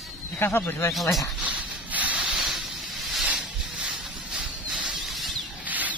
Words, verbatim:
你看它不是外头来呀？